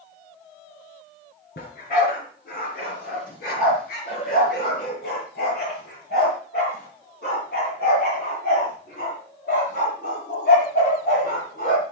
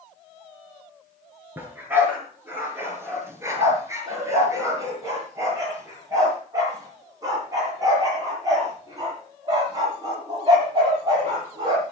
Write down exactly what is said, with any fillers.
(no speech)